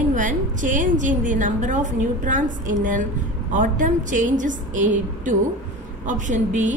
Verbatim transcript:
When change in the number of neutrons in an atom changes it to option B